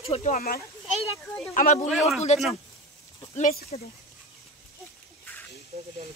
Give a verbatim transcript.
ছোট আমার এই দেখো আমার বুড়িও তুলেছে মেসেজটা দে